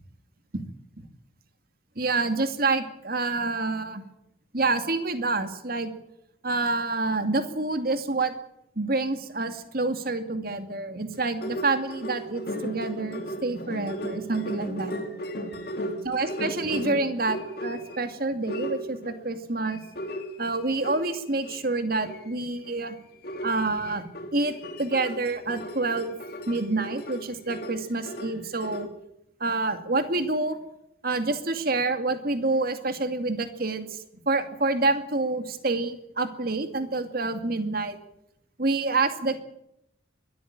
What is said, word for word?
Yeah, just like uh yeah, same with us. Like uh the food is what brings us closer together. It's like the family that eats together stay forever, something like that. So especially during that uh, special day, which is the Christmas, uh, we always make sure that we uh, eat together at twelve midnight, which is the Christmas Eve. So uh, what we do, uh, just to share, what we do, especially with the kids, for for them to stay up late until twelve midnight, we ask the